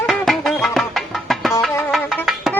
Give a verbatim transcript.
(no speech)